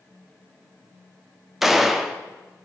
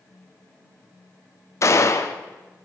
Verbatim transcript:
(no speech)